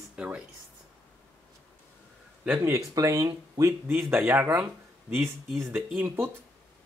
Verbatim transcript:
erased. Let me explain with this diagram. This is the input